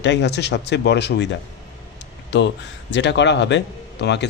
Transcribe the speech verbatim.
এটাই হচ্ছে সবচেয়ে বড় সুবিধা। তো যেটা করা হবে, তোমাকে